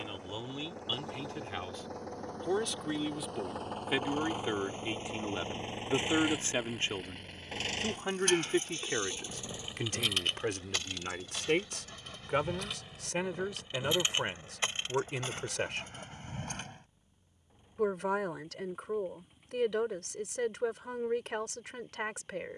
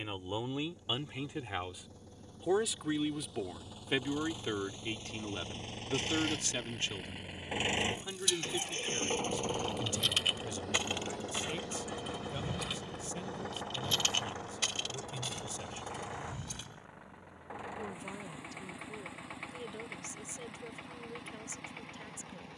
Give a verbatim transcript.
In a lonely, unpainted house, Horace Greeley was born February third, eighteen eleven, the third of seven children. two hundred fifty carriages containing President of the United States, governors, senators, and other friends were in the procession. Were violent and cruel. Theodotus is said to have hung recalcitrant taxpayers